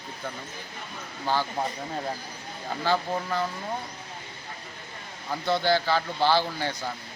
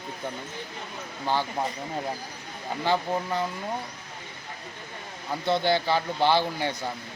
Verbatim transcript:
ఇస్తున్నాం. మాకు మాత్రమే ఎలాంటి అన్నపూర్ణను అంత్యోదయ కార్డులు బాగున్నాయి స్వామి.